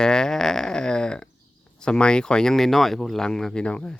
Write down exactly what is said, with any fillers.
สมัยข่อยยังน้อยๆพุ่นหลังนะพี่น้องเอ้ย